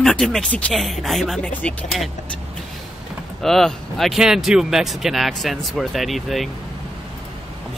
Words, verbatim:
I'm not a Mexican. I am a Mexican. Uh, I can't do Mexican accents worth anything. I'm